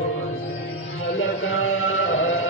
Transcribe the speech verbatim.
लगा